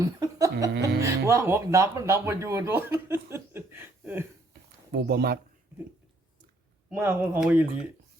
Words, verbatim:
ว่าหัวนับมันนับมาอยู่ด้วยปูบะมักมาของเขาอีหลี